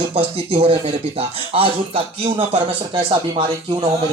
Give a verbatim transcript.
उपस्थिति हो रहे मेरे पिता, आज उनका क्यों ना परमेश्वर कैसा बीमारी क्यों ना हो मेरे